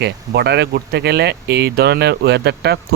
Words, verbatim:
বর্ডারে ঘুরতে গেলে এই ধরনের ওয়েদারটা